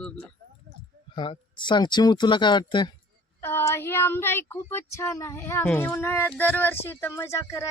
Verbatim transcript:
हा सांग चिमू तुला काय वाटतंय? ही आमराई खूपच छान आहे. आम्ही उन्हाळ्यात दरवर्षी इथं मजा करायला